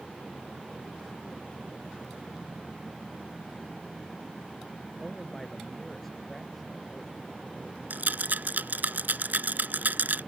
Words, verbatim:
Only by the merest fraction.